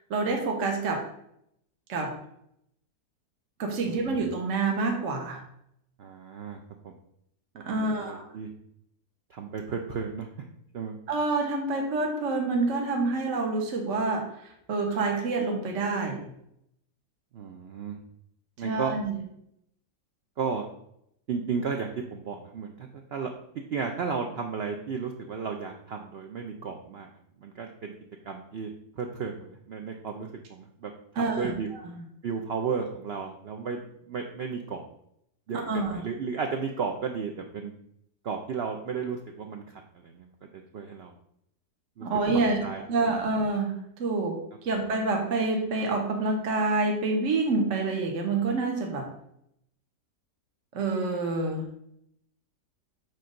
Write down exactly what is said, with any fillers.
เราได้โฟกัสกับ กับ กับสิ่งที่มันอยู่ตรงหน้ามากกว่า อา ครับผม มันเอเป็นสิ่งอ ที่ทำไปเพลิน ๆ เนาะ ใช่ไหม? เออ ทำไปเพลิดเพลิน มันก็ทำให้เรารู้สึกว่า เออ คลายเครียดลงไปได้ อืม ใมชันก็ ่ ก็จริง ๆ ก็อย่างที่ผมบอกอะ เหมือนถ้า ถ้า ถ้าเรา จริง ๆ อะ ถ้าเราทำอะไรที่รู้สึกว่า เราอยากทำโดยไม่มีกรอบมากอะ มันก็เป็นกิจกรรมที่เพลิดเพลินหมดเลย ใน ในความรู้สึกผมนะ แบบทเออ ำด้วย วิล ๆ วิลพาวเวอร์ ของเรา แล้วไม่ ไม่ ไม่มีกรอบเยอะเกินไป หรือ เออ หรืออาจจะมีกรอบก็ดี แต่เป็นกรอบที่เราไม่ได้รู้สึกว่า มันขัด อะไรเงี้ย ก็จะช่วยให้เรารูอ๋้อ อยสึกผ่อ่นาง คลาย เออ ๆ ถูก ครับ อย่างไปแบบไป ไปออกกำลังกาย ไปวิ่ง ไปอะไรอย่างเงี้ย มันก็น่าจะแบบ เออ